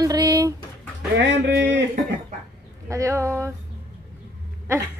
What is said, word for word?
Henry. Henry. Adiós.